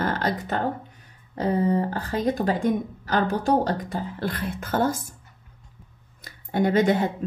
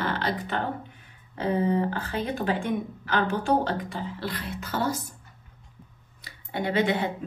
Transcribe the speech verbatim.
اقطعه اخيط وبعدين اربطه واقطع الخيط. خلاص انا بدأت